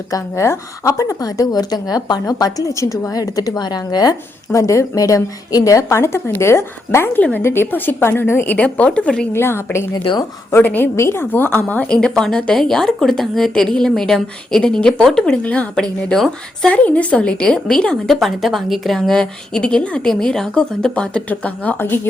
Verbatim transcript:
இருக்காங்க. அப்பன்னு பார்த்து ஒருத்தங்க பணம் பத்து லட்சம் ரூபாய் எடுத்துட்டு வராங்க. வந்து மேடம் இந்த பணத்தை வந்து பேங்க்ல வந்து டெபாசிட் பண்ணணும், இதை போட்டு விடுறீங்களா அப்படின்னதும் உடனே வீராவும் ஆமா இந்த பணத்தை யாரு கொடுத்தாங்க தெரியல மேடம், இதை நீங்க போட்டு விடுங்களா அப்படின்னதும் சரின்னு சொல்லிட்டு வீரா வந்து பணத்தை வாங்கிக்கிறாங்க. இது எல்லாத்தையுமே ராகவ் வந்து பார்த்துட்டு இருக்காங்க. ஐயோ